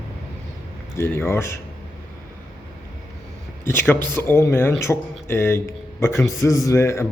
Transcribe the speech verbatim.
Geliyor. İç kapısı olmayan çok e, bakımsız ve